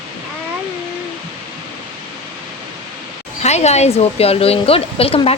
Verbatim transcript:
Hi guys, hope you all doing good. Welcome back